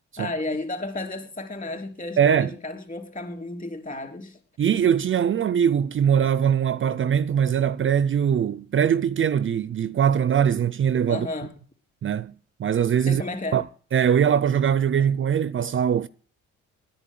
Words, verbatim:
Ah, e aí dá pra fazer essa sacanagem que as donas de É, casa vão ficar muito irritadas. e eu tinha um amigo que morava num apartamento, mas era prédio, prédio pequeno de, de quatro andares, não tinha elevador, Aham. né? Mas às Sei vezes como é que é. é, eu ia lá para jogar videogame com ele, passar o